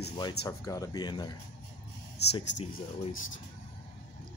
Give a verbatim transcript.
These lights have got to be in their sixties at least.